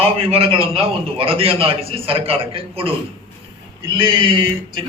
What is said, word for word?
ಆ ವಿವರಗಳನ್ನ ಒಂದು ವರದಿಯನ್ನಾಗಿಸಿ ಸರ್ಕಾರಕ್ಕೆ ಕೊಡುವುದು. ಇಲ್ಲಿ